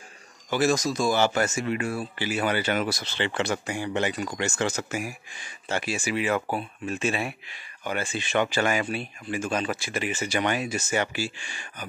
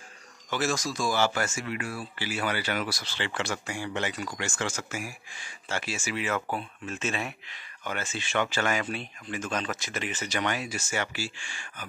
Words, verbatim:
okay दोस्तों, तो आप ऐसे वीडियो के लिए हमारे चैनल को सब्सक्राइब कर सकते हैं, बेल आइकन को प्रेस कर सकते हैं ताकि ऐसी वीडियो आपको मिलती रहें और ऐसी शॉप चलाएं, अपनी अपनी दुकान को अच्छी तरीके से जमाएं जिससे आपकी